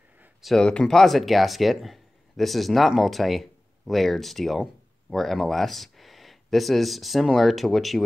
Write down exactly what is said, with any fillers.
So the composite gasket, this is not multi-layered steel, or M L S. This is similar to what you